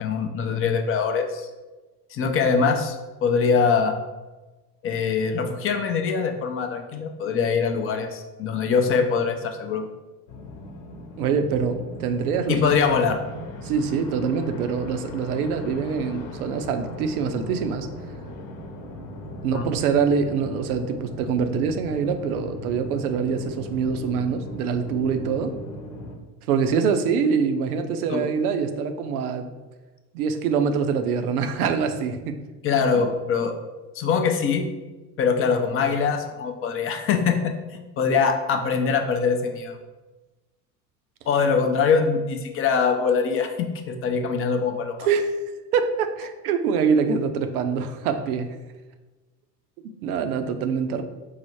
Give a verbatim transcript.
no no tendría depredadores, sino que además podría eh, refugiarme, diría, de forma tranquila. Podría ir a lugares donde yo sé podré estar seguro. Oye, pero tendrías Y los... podría volar. Sí, sí, totalmente, pero las, las águilas viven en zonas altísimas, altísimas. No por ser ale- no, o sea, tipo, te convertirías en águila, pero todavía conservarías esos miedos humanos de la altura y todo. Porque si es así, imagínate ser Co- águila y estar como a diez kilómetros de la Tierra, ¿no? Algo así. Claro, pero supongo que sí, pero claro, con águilas, ¿cómo podría, podría aprender a perder ese miedo? O de lo contrario, ni siquiera volaría y que estaría caminando como paloma. Un águila que está trepando a pie. No, no, totalmente.